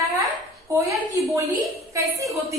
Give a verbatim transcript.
है कोयल की बोली कैसी होती